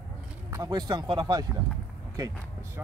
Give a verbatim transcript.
Ma questo è ancora facile. Ok,